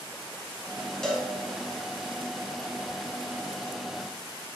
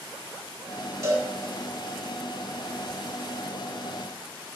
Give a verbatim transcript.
(no speech)